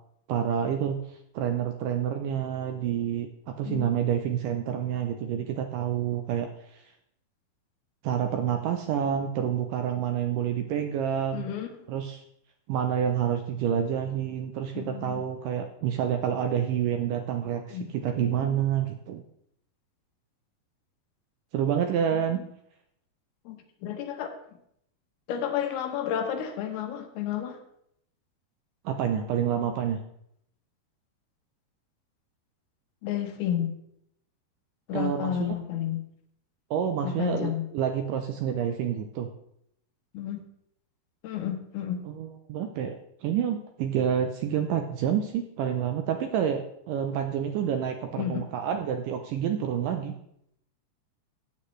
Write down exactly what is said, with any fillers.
para itu trainer-trainernya di apa sih namanya diving centernya gitu. Jadi kita tahu kayak cara pernapasan, terumbu karang mana yang boleh dipegang, Mm-mm. terus mana yang harus dijelajahin, terus kita tahu kayak misalnya kalau ada hiu yang datang reaksi kita gimana gitu. Seru banget kan? Oke. Berarti kakak kakak paling lama berapa dah? Paling lama, paling lama. Apanya? Paling lama apanya? Diving. Eh, Berapa lama maksudnya? paling? Oh, Berapa maksudnya jam? lagi proses ngediving gitu. Mm-mm. Mm-mm. Mm-mm. Oh, berapa ya? Kayaknya tiga, tiga empat jam sih paling lama. Tapi kayak eh, empat jam itu udah naik ke Mm-mm. permukaan, ganti oksigen, turun lagi.